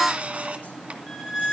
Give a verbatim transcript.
(no speech)